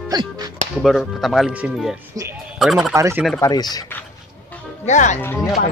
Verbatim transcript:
Hey. Aku baru pertama kali kesini guys. Kalian mau ke Paris? Ini ada Paris. Enggak, ini apa?